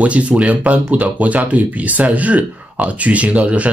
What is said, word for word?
国际足联颁布的国家队比赛日啊举行的热身。